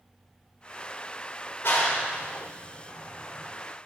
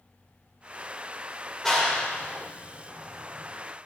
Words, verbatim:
(no speech)